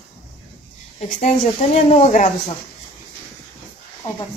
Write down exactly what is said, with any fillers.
Екстензията ни е нула градуса. Опа.